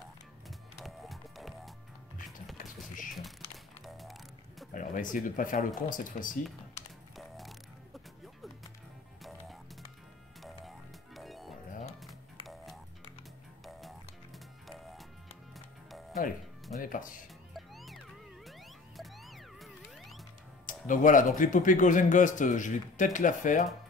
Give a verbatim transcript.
Putain, qu'est-ce que c'est chiant. Alors, on va essayer de ne pas faire le con cette fois-ci. Voilà. Allez, on est parti. Donc voilà, donc l'épopée Golden Ghost, je vais peut-être la faire.